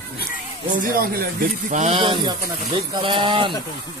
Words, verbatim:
Big fan. Big fan.